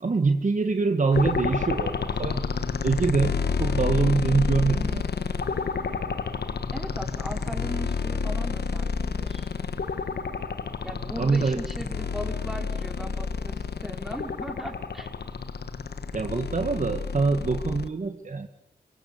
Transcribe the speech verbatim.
Ama gittiğin yere göre dalga değişiyor bu arada. Mesela Ege'de çok dalgalı bir deniz görmedim. Evet aslında Antalya'nın suyu falan da farklıdır. Yani burada işin içine bir balıklar giriyor. Ben balıkları sevmem. Yani balıklar var da sana dokunmuyorlar ki yani.